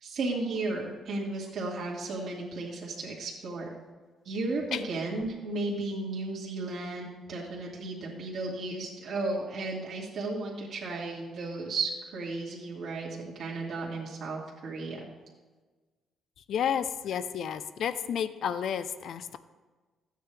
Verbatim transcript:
Same here, and we still have so many places to explore. Europe again, maybe New Zealand, definitely the Middle East. Oh, and I still want to try those crazy rides in Canada and South Korea. Yes, yes, yes. Let's make a list and start.